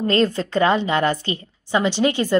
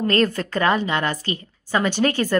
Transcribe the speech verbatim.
में विकराल नाराजगी है। समझने की जरूरत